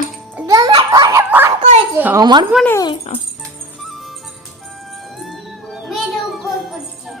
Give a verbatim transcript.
আমার ফোনে